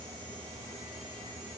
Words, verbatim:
(no speech)